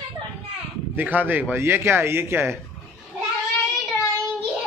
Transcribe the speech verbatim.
दिखा दे एक बार, ये क्या है, ये क्या है?